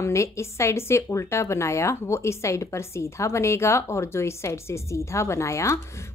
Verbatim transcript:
हमने इस साइड से उल्टा बनाया वो इस साइड पर सीधा बनेगा और जो इस साइड से सीधा बनाया